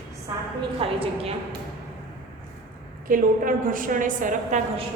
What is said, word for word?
સાતમી ખાલી જગ્યા કે લોટણ ઘર્ષણ એ સરકતા ઘર્ષણ